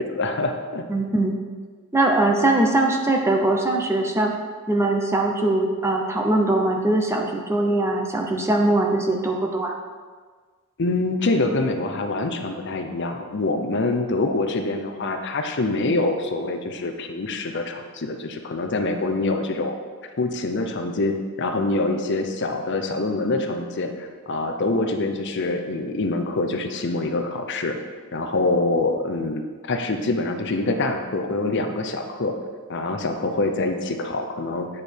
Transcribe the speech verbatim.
嗯哼，那呃，像你上在德国上学的时候，你们小组呃讨论多吗？就是小组作业啊、小组项目啊这些多不多啊？嗯，这个跟美国还完全不太一样。我们德国这边的话，它是没有所谓就是平时的成绩的，就是可能在美国你有这种出勤的成绩，然后你有一些小的小论文的成绩啊、德国这边就是一一门课就是期末一个考试，然后嗯，它是基本上就是一个大课会有两个小课，啊然后小课会在一起考，可能